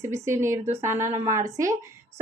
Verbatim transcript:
ಬಿಸಿ ಬಿಸಿ ನೀರ್ದು ಸ್ನಾನ ಮಾಡಿಸಿ